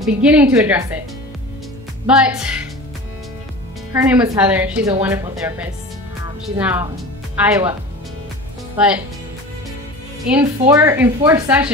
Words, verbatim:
beginning to address it. But her name was Heather. She's a wonderful therapist. Um, she's now in Iowa. But in four, in four sessions,